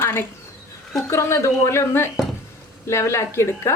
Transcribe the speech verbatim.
അന കുക്കറൊന്ന് ഇതുപോലെ ഒന്ന് ലെവലാക്കി എടുക്കുക.